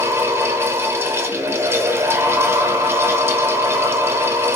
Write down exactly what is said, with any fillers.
(no speech)